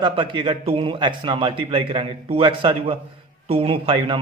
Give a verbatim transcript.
ਆਪਾਂ ਕੀ ਹੈਗਾ टू ਨੂੰ x ਨਾਲ ਮਲਟੀਪਲਾਈ ਕਰਾਂਗੇ टू x ਆ ਜਾਊਗਾ टू ਨੂੰ फाइव ਨਾਲ